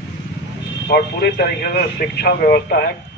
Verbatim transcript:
और पूरी तरीके से शिक्षा व्यवस्था है